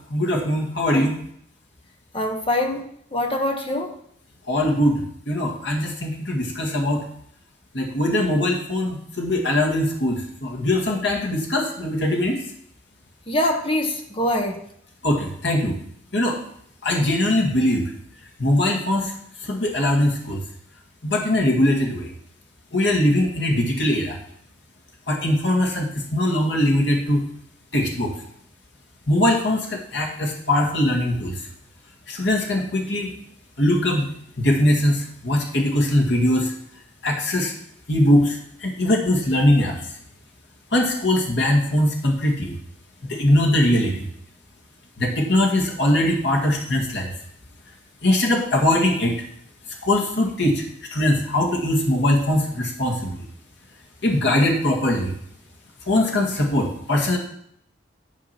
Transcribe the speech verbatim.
Good afternoon. How are you? I'm fine. What about you? All good. You know, I'm just thinking to discuss about like whether mobile phone should be allowed in schools. So, do you have some time to discuss? Maybe thirty minutes. Yeah, please go ahead. Okay, thank you. You know, I genuinely believe mobile phones should be allowed in schools, but in a regulated way. We are living in a digital era where information is no longer limited to textbooks. Mobile phones can act as powerful learning tools. Students can quickly look up definitions, watch educational videos, access ebooks, and even use learning apps. When schools ban phones completely, they ignore the reality that technology is already part of students' lives. Instead of avoiding it, schools should teach students how to use mobile phones responsibly. If guided properly, phones can support personal